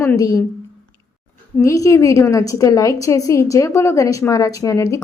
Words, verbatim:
ఉంది. మీకు ఈ వీడియో నచ్చితే లైక్ చేసి జై బోలో గణేష్ మహారాజ్కి అనేది